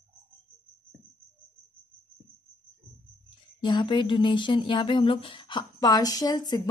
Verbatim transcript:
यहाँ पे डोनेशन, यहाँ पे हम लोग पार्शियल सिग्मा